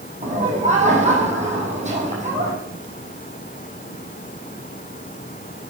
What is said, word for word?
(no speech)